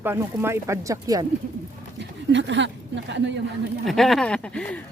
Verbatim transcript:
Paano ko maipadyak yan? naka, naka ano yung ano niya.